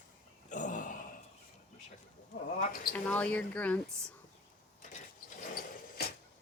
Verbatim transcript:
And all your grunts.